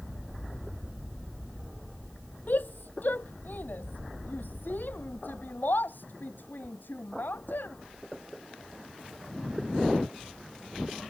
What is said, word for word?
Mister Enos, you seem to be lost between two mountains.